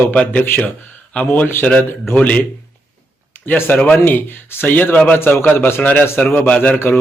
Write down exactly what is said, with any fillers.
उपाध्यक्ष अमोल शरद ढोले या सर्वांनी सय्यद बाबा चौकात बसणाऱ्या सर्व बाजार करू